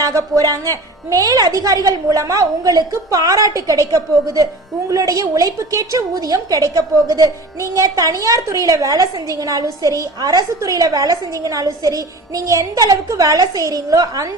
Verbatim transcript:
போறாங்க. மேல் அதிகாரிகள் மூலமா உங்களுக்கு பாராட்டு கிடைக்க போகுது. உங்களுடைய உழைப்புக்கேற்ற ஊதியம் கிடைக்க போகுது. நீங்க தனியார் துறையில வேலை செஞ்சீங்கனாலும் சரி, அரசு துறையில வேலை செஞ்சீங்கனாலும் சரி, நீங்க எந்த அளவுக்கு வேலை செய்யறீங்களோ அந்த